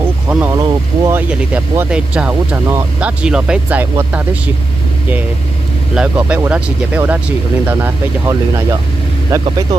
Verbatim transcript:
我可能了波也里头波在找我找nó đã chỉ là bé chạy我ta đấy gì về lại có bé我đã chỉ về bé我đã chỉ lên tàu này bây giờ họ lừa này giờ lại có bé tôi